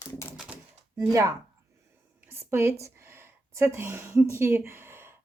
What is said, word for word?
для спиць. Це такі